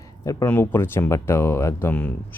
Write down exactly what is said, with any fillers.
এরপর আমরা উপরের চেম্বারটাও একদম